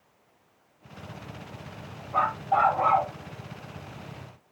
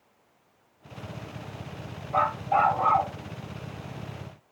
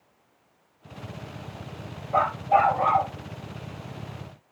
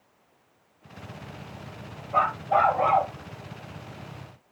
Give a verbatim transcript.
(no speech)